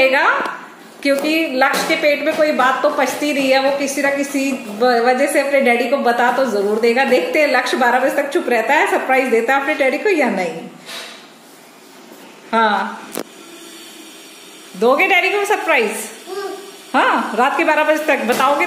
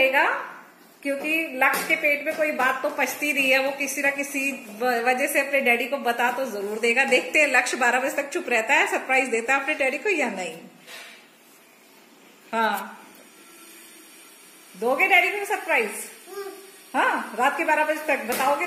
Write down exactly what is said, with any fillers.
क्योंकि लक्ष्य के पेट में कोई बात तो पचती रही है, वो किसी ना किसी वजह से अपने डैडी को बता तो जरूर देगा। देखते हैं लक्ष्य बारह बजे तक चुप रहता है, सरप्राइज देता है अपने डैडी को या नहीं। हाँ, दोगे डैडी को सरप्राइज? हाँ, रात के बारह बजे तक बताओगे?